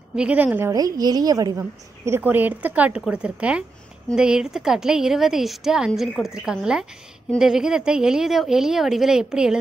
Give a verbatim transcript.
விகிதங்களோட எளிய வடிவம். இதுக்கு ஒரு எடுத்துக்காட்டு கொடுத்துருக்கேன். இந்த எடுத்துக்காட்டில் இருபது இஷ்டு அஞ்சுன்னு கொடுத்துருக்காங்களே. இந்த விகிதத்தை எளிய எளிய வடிவில் எப்படி எழுத